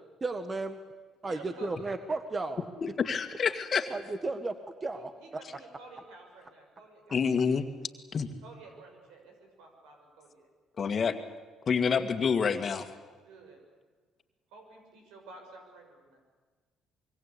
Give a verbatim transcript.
Tell him, man. All right, just tell him, man, fuck y'all. I just tell him, yeah, fuck y'all. Mm-hmm. Kodiak cleaning up the goo right now.